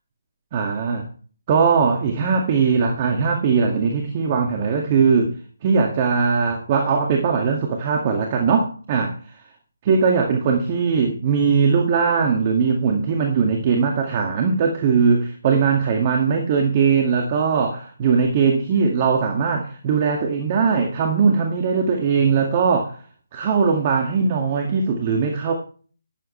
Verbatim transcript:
อ่าก็อีกห้าปีหลังอ่าอีกห้าปีหลังจากนี้ที่พี่วางแผนไว้ก็คือพี่อยากจะวางเอาเอาเป็นเป้าหมายเรื่องสุขภาพก่อนแล้วกันเนาะอ่าพี่ก็อยากเป็นคนที่มีรูปร่างหรือมีหุ่นที่มันอยู่ในเกณฑ์มาตรฐานก็คือปริมาณไขมันไม่เกินเกณฑ์แล้วก็อยู่ในเกณฑ์ที่เราสามารถดูแลตัวเองได้ทำนู่นทำนี่ได้ด้วยตัวเองแล้วก็เข้าโรงพยาบาลให้น้อยที่สุดหรือไม่เข้า